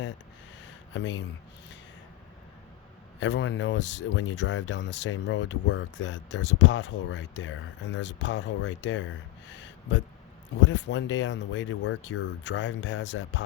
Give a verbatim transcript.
I mean, everyone knows when you drive down the same road to work that there's a pothole right there, and there's a pothole right there. But what if one day on the way to work you're driving past that pothole